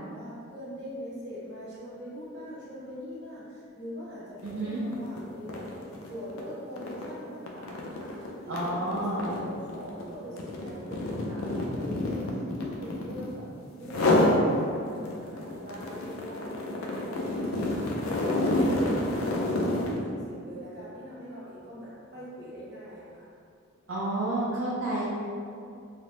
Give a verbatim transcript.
ว่าเพื่อนเด้งเมสเสจมาชวนไปนู่นบ้างชวนไปนี่บ้างหรือว่าอาจจะเป็อืนอฮึแบบว่ามีส่วนลดโปรโมชั่นต่างๆนะคะอ๋ถ้าอเกิดในส่วนของตัวสินค้าที่เป็นการลงทุนในเรื่องของธุรกิจการลงทุนเลยและการที่ทำให้เราเองก็เหมือนค่อยคุยได้ง่ายอะค่ะอ๋อเข้าใจ